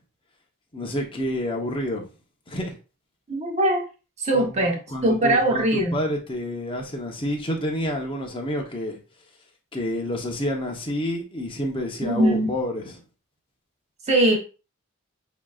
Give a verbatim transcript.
No sé qué aburrido. Cuando, Súper, cuando, súper tu- cuando tus aburrido. padres te hacen así, yo tenía algunos amigos que, que los hacían así y siempre decía, uh, Ujú. pobres. Sí,